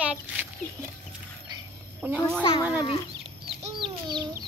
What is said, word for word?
Punya mama yang mana, Bi? Ini.